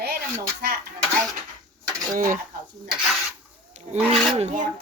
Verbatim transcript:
เอ๊ะน้ำหนองสะน้ำได้เขาชุ่มหนักอืม